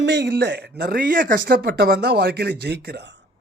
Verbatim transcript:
இல்லை, நிறைய கஷ்டப்பட்டவன் தான் வாழ்க்கையில ஜெயிக்கிறான்.